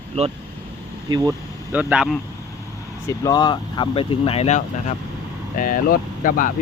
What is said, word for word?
รถพิวุฒรถดำสิบล้อทำไปถึงไหนแล้วนะครับแต่รถกระบะ